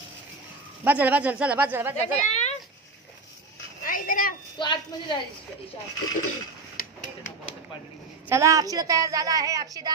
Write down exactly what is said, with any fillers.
बाद झालं बाद झालं चला बाद झालं बाद झालं आई जरा तू आतमध्ये राहिलीस चला अक्षदा तयार झाला आहे अक्षदा